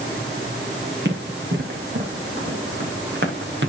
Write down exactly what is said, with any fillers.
(no speech)